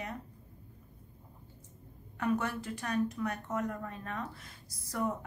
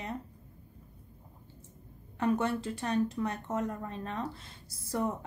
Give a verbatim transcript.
I'm going to turn to my collar right now. So